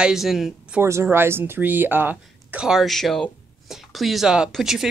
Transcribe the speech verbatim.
Horizon, Forza Horizon three uh, car show. Please uh, put your favorite